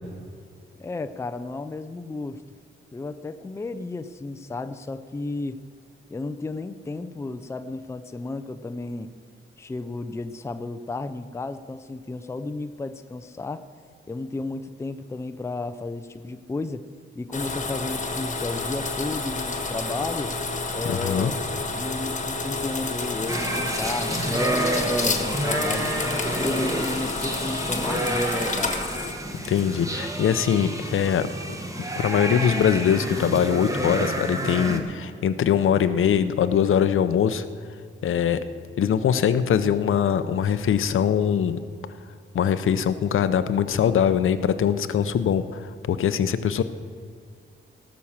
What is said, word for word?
É, cara, não é o mesmo gosto. Eu até comeria, assim, sabe? Só que eu não tenho nem tempo, sabe, no final de semana, que eu também chego dia de sábado tarde em casa, então assim, tenho só o domingo para descansar. Eu não tenho muito tempo também para fazer esse tipo de coisa. E como eu tô fazendo isso o dia todo de trabalho, é, Uhum. não, não tem como eu, eu tentar, né, fazer isso no trabalho. Aproveito ali nesse costume de tomar banho, né, cara? Entendi. E assim, é, para a maioria dos brasileiros que trabalham oito horas, cara, e tem entre uma hora e meia a duas horas de almoço, é, eles não conseguem fazer uma, uma refeição, uma refeição com cardápio muito saudável, né? E para ter um descanso bom. Porque assim, se a pessoa